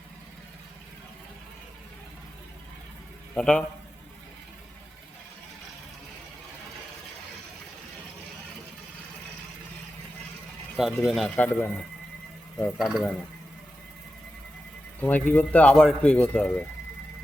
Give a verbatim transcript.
Tata. কাটবে না কাটবে না কাটবে না, তোমায় কি করতে হবে, আবার একটু এগোতে হবে।